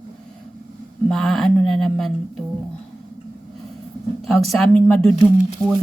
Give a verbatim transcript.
maano na naman to. Tawag sa amin, madudumpol.